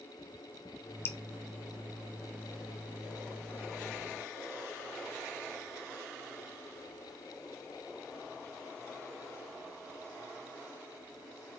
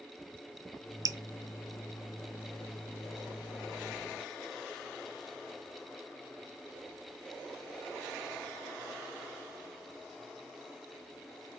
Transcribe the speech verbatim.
(no speech)